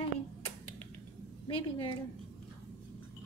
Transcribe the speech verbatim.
Hi, baby girl.